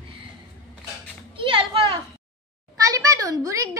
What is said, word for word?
কি হল ক কালি পা ধুন বুড়িক